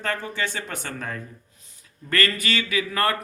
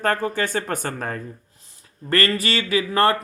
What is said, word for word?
को कैसे पसंद आएगी? Benji did not